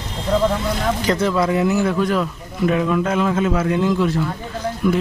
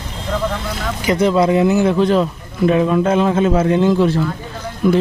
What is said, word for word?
केते बार्गेनिंग देखुच डेढ़ घंटा खाली बार्गेनिंग कर